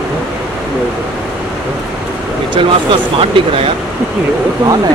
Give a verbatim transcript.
चलो आपका स्मार्ट दिख रहा है यार।